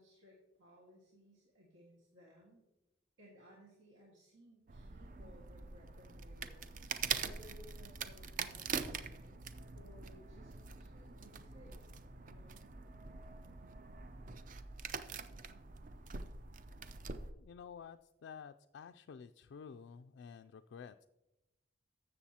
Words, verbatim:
strict policies against them. And honestly, I've seen people that recommend it. You know what? That's actually true and regret.